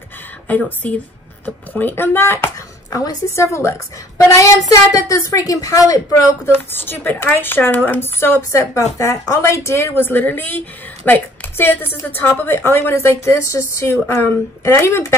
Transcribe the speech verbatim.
I don't see the point in that. I want to see several looks. But I am sad that this freaking palette broke, the stupid eyeshadow. I'm so upset about that. All I did was literally, like, say that this is the top of it. All I want is like this just to, um, and I didn't even